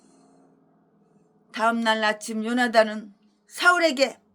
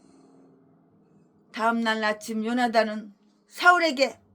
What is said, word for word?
다음날 아침 요나단은 사울에게